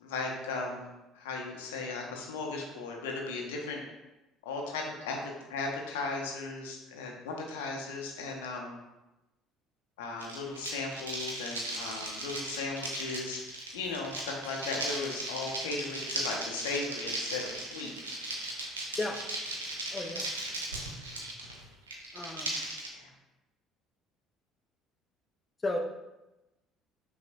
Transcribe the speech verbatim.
like, um, how you could say, like a smorgasbord, where there'll be a different all type of appet appetizers and appetizers and, um, uh, little samples and, uh, little sandwiches, you know, and stuff like that, where it's all catering to, like, the savory instead of the sweet. Yeah. Oh, yeah. Um, Yeah. so